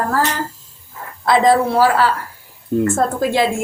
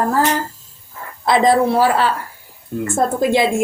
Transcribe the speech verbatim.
Karena ada rumor A, hmm. suatu kejadian